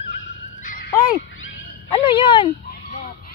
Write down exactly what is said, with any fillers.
Hoy! Ano yun?